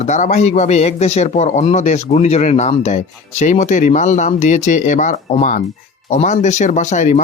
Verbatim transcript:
ধারাবাহিকভাবে এক দেশের পর অন্য দেশ ঘূর্ণিঝড়ের নাম দেয়। সেই মতে রিমাল নাম দিয়েছে এবার ওমান। ওমান দেশের ভাষায় রিমাল